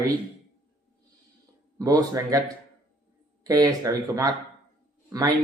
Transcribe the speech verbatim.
Ravi, Bose Venkat, K S Ravikumar, mind